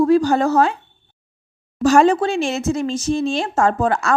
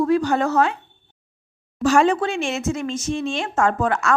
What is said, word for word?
খুবই ভালো হয়। ভালো করে নেড়েচেড়ে মিশিয়ে নিয়ে তারপর